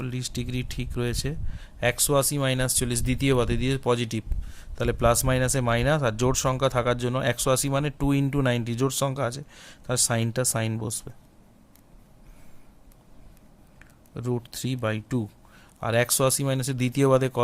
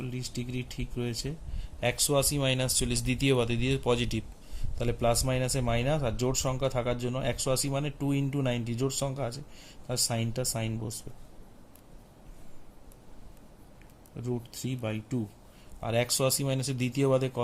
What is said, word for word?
চল্লিশ ডিগ্রি ঠিক রয়েছে, একশো আশি মাইনাস চল্লিশ দ্বিতীয় পাতে দিয়ে পজিটিভ, তাহলে প্লাস মাইনাসে মাইনাস, আর জোড় সংখ্যা থাকার জন্য একশো আশি মানে টু ইন্টু নাইনটি জোড় সংখ্যা আছে, তার সাইনটা সাইন বসবে রুট থ্রি বাই টু, আর একশো আশি মাইনাসে দ্বিতীয় বাদে